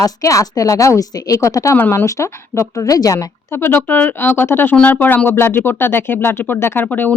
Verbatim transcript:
আজকে আসতে লাগা হয়েছে, এই কথাটা আমার মানুষটা ডক্টরে জানায়। তারপর ডক্টর কথাটা শোনার পর আমাকে ব্লাড রিপোর্টটা দেখে। ব্লাড রিপোর্ট দেখার পরে